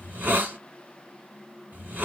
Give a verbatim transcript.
(no speech)